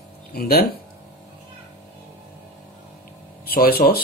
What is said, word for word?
and then soy sauce,